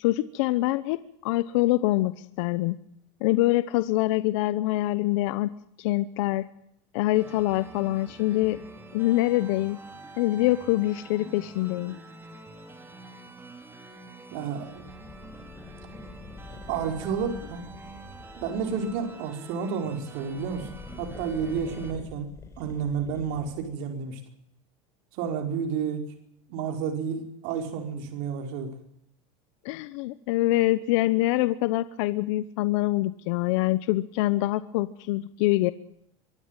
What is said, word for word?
Çocukken ben hep arkeolog olmak isterdim. Hani böyle kazılara giderdim hayalimde, antik kentler, e, haritalar falan. Şimdi neredeyim? Hani video kurgu işleri peşindeyim. Ha, arkeolog mu? Ben de çocukken astronot olmak istedim biliyor musun? Hatta yedi yaşındayken anneme ben Mars'a gideceğim demiştim. Sonra büyüdük, Mars'a değil Ay sonunu düşünmeye başladık. Evet, yani ne ara bu kadar kaygılı insanlar olduk ya. Yani çocukken daha korkusuzduk gibi geliyor.